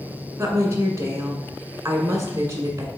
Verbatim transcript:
But my dear Dale, I must bid you adieu.